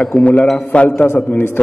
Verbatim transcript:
acumulara faltas administrativas